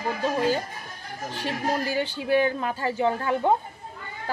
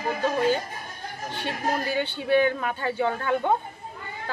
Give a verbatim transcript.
বদ্ধ হয়ে শিব মন্দিরে শিবের মাথায় জল ঢালবো।